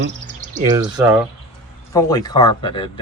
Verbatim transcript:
is uh, fully carpeted.